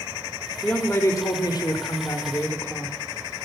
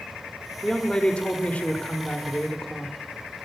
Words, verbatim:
The young lady told me she would come back at eight o'clock.